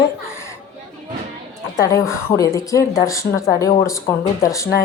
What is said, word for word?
ತಡೆ ಹೊಡಿಯೋದಕ್ಕೆ ದರ್ಶನ ತಡೆ ಓಡಿಸ್ಕೊಂಡು ದರ್ಶನ